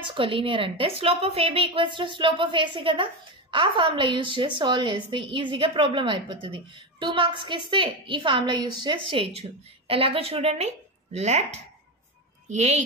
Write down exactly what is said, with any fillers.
Collinear అంటే slope of AB equals to slope of AC కదా, ఆ ఫార్ములా యూజ్ చేసి సాల్వ్ చేస్తే ఈజీగా ప్రాబ్లం అయిపోతుంది. టూ మార్క్స్కి ఇస్తే ఈ ఫార్ములా యూజ్ చేసి చేయొచ్చు. ఎలాగో చూడండి, లెట్ ఏ